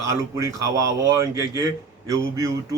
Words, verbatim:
આલુ પૂરી ખાવા આવો કે કે એવું બી ઉઠું